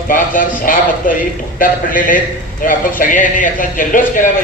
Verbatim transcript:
पाच हजार सहा मतं ही फुकटात पडलेले आहेत. तर आपण सगळ्यांनी याचा जल्लोष केला पाहिजे.